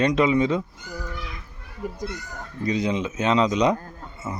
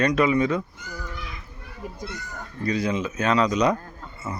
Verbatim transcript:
ఏంటోళ్ళు మీరు గిరిజనులు యానాదులా?